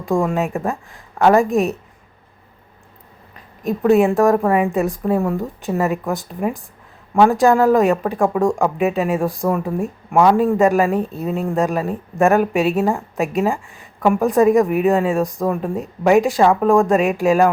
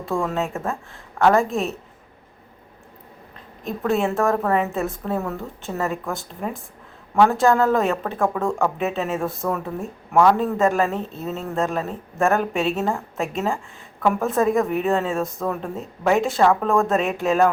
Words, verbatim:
అవుతూ ఉన్నాయి కదా. అలాగే ఇప్పుడు ఎంతవరకు నేను తెలుసుకునే ముందు చిన్న రిక్వెస్ట్ ఫ్రెండ్స్, మన ఛానల్లో ఎప్పటికప్పుడు అప్డేట్ అనేది వస్తూ ఉంటుంది. మార్నింగ్ ధరలని, ఈవినింగ్ ధరలని, ధరలు పెరిగినా తగ్గినా కంపల్సరీగా వీడియో అనేది వస్తూ ఉంటుంది. బయట షాపుల వద్ద రేట్లు ఎలా